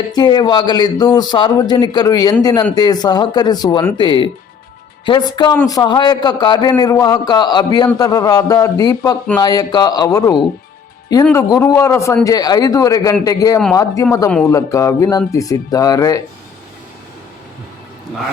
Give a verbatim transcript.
ವ್ಯತ್ಯಯವಾಗಲಿದ್ದು ಸಾರ್ವಜನಿಕರು ಎಂದಿನಂತೆ ಸಹಕರಿಸುವಂತೆ ಹೆಸ್ಕಾಂ ಸಹಾಯಕ ಕಾರ್ಯನಿರ್ವಾಹಕ ಅಭಿಯಂತರರಾದ ದೀಪಕ್ ನಾಯಕ ಅವರು ಇಂದು ಗುರುವಾರ ಸಂಜೆ ಐದೂವರೆ ಗಂಟೆಗೆ ಮಾಧ್ಯಮದ ಮೂಲಕ ವಿನಂತಿಸಿದ್ದಾರೆ.